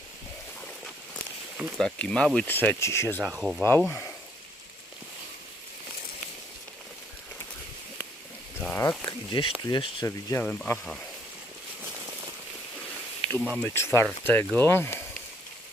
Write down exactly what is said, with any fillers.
Tu taki mały trzeci się zachował. Tak, gdzieś tu jeszcze widziałem, aha. Tu mamy czwartego.